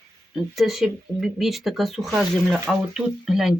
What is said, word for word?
Це ще більш така суха земля, а отут, гляньте.